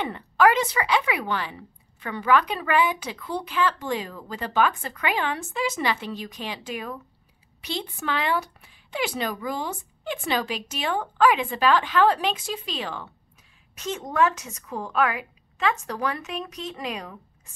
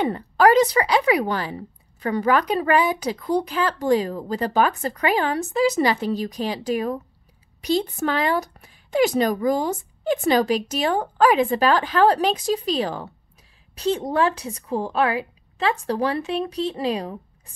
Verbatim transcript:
Art is for everyone. From Rockin' Red to Cool Cat Blue, with a box of crayons, there's nothing you can't do. Pete smiled. There's no rules. It's no big deal. Art is about how it makes you feel. Pete loved his cool art. That's the one thing Pete knew.